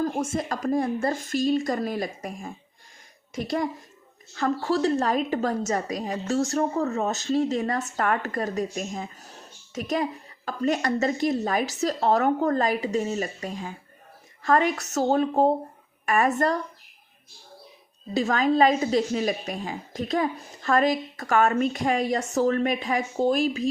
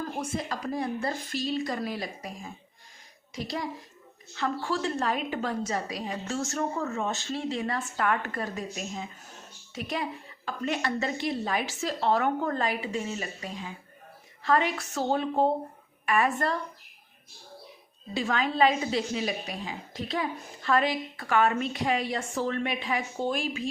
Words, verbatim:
हम उसे अपने अंदर फील करने लगते हैं, ठीक है। हम खुद लाइट बन जाते हैं, दूसरों को रोशनी देना स्टार्ट कर देते हैं, ठीक है। अपने अंदर की लाइट से औरों को लाइट देने लगते हैं। हर एक सोल को एज अ डिवाइन लाइट देखने लगते हैं, ठीक है। हर एक कार्मिक है या सोलमेट है, कोई भी